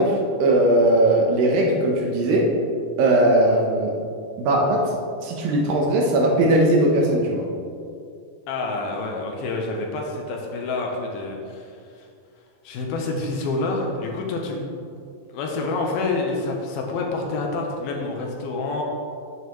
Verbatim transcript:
Heu, les règles, comme tu le disais, heu, bah, en fait, si tu les transgresses, ça va pénaliser d'autres personnes, tu vois? Ah ouais, OK, ouais, j'avais pas cet aspect-là un peu de j'avais pas cette vision-là. Du coup, toi, tu ouais, c'est vrai, en vrai, ça ça pourrait porter atteinte même au restaurant.